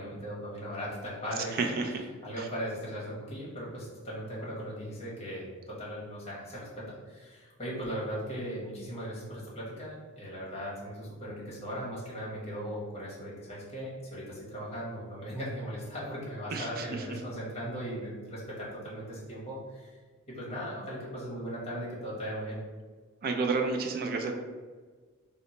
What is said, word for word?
me tengo con mi enamorada está padre, algo para desestresarse un poquillo, pero, pues, totalmente de acuerdo con lo que dijiste, que total, o sea, se respeta. Oye, pues, la verdad que muchísimas gracias por esta plática, eh, la verdad se me hizo superenriquecedora, más que nada me quedo con eso de que, ¿sabes qué? Si ahorita estoy trabajando, no me vengas ni a molestar porque me vas a terminar desconcentrando y de respetar totalmente ese tiempo. Y, pues, nada, ojalá que pases muy buena tarde y que todo te vaya muy bien. Al contrario, muchísimas gracias.